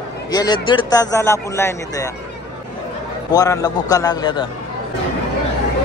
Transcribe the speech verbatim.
गेले दीड तास झाला आपण लाईनीत या. पोरांना भुका लागल्या तर